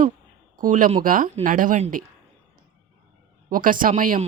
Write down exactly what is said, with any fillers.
కూలముగా నడవండి. ఒక సమయము